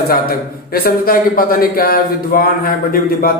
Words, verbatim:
जहाँ तक ये समझता है कि पता नहीं क्या है, विद्वान है, बड़ी बड़ी बात